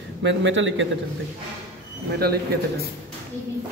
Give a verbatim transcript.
metallic catheter থেকে metallic catheter